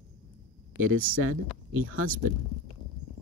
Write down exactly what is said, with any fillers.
It is said a husband